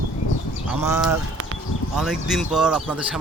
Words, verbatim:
আমার অনেক দিন পর আপনাদের সামনে